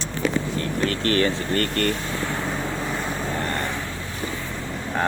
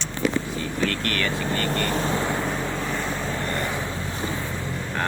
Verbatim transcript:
Si Clicky, yan si Clicky. Ah,